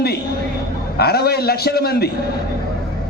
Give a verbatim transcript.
అరవై లక్షల మంది